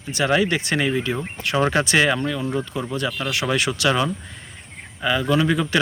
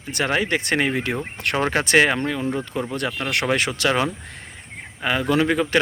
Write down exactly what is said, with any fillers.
যারাই দেখছেন এই ভিডিও সবার কাছে আমি অনুরোধ করব যে আপনারা সবাই সোচ্চার হন। গণবিজ্ঞপ্তির